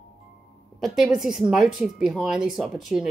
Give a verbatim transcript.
But there was this motive behind this opportunity.